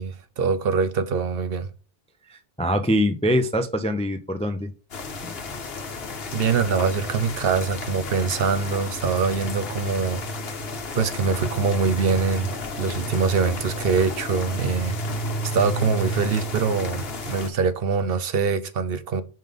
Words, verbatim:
Todo correcto, todo muy bien. Ah, ok, ve, estás paseando y ¿por dónde? Bien, andaba cerca de mi casa, como pensando, estaba viendo como, pues que me fue como muy bien en los últimos eventos que he hecho. Eh, estaba como muy feliz, pero me gustaría como, no sé, expandir como